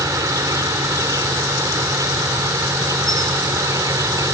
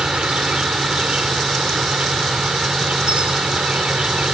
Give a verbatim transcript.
(no speech)